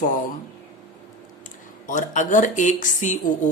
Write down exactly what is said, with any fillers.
form, और अगर एक सी ओ ओ